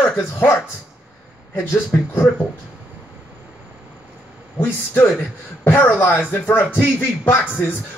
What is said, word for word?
America's heart had just been crippled. We stood paralyzed in front of T V boxes